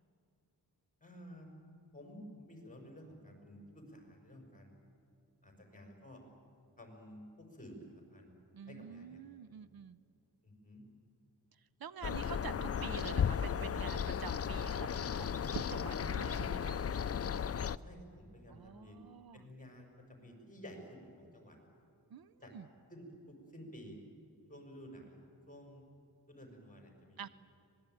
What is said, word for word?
อ่าผมมีส่วนร่วมในเรื่องของการเป็นที่ปรึกษาในเรื่องของการอ่าจัดงานแล้วก็ทำพวกสื่อประชาสัมพันธ์อืให้กับงานเนี่ยครับมอืมๆอือฮึแล้วงานนี้เขาจัดทุกปีเลยเหรอคะเป็นเป็นงานประจำปีของของจังหวัดเลยไหมใช่ครับผมเป็นงานอ๋ประจำปีอเป็นงานประจำปีที่ใหญ่ที่สุดของจังหวัดอืจัดมขึ้นทุกๆสิ้นปีช่วงฤดูหนาวช่วงต้นเดือนธันวาเนี่ยจะมีอา